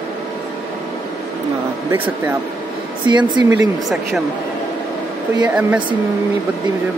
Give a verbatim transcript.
देख सकते हैं आप C N C milling section. तो ये एम एस सी बद्दी मुझे